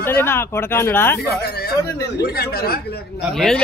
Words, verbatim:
కొడకానుడా